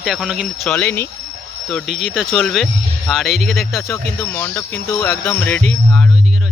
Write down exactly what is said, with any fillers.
এখনও কিন্তু চলেনি, তো ডিজি তো চলবে। আর এইদিকে দেখতে পাচ্ছ কিন্তু মণ্ডপ কিন্তু একদম রেডি। আর ওইদিকে